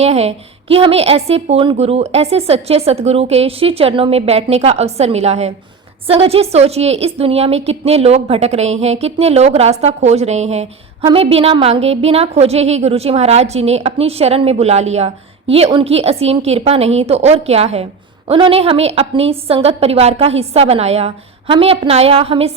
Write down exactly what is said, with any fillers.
है कि हमें ऐसे पूर्ण गुरु, ऐसे सच्चे सतगुरु के श्री चरणों में बैठने का अवसर मिला है। संगत जी सोचिए, इस दुनिया में कितने लोग भटक रहे हैं, कितने लोग रास्ता खोज रहे हैं। हमें बिना मांगे, बिना खोजे ही गुरुजी महाराज जी ने अपनी शरण में बुला लिया। ये उनकी असीम कृपा नहीं तो और क्या है। उन्होंने हमें अपनी संगत परिवार का हिस्सा बनाया, हमें अपनाया, हमें